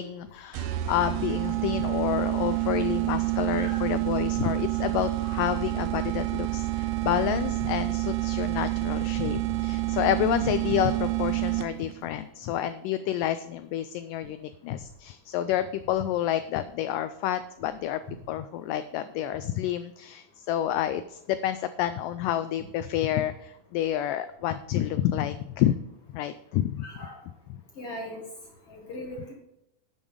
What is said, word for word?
uh, being thin or overly muscular for the boys, or it's about having a body that looks balanced and suits your natural shape. So everyone's ideal proportions are different. So and beauty lies in embracing your uniqueness. So there are people who like that they are fat, but there are people who like that they are slim. So uh, it depends upon on how they prefer they are want to look like, right? Yeah, yes, I agree with you.